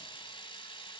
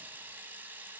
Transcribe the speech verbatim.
(no speech)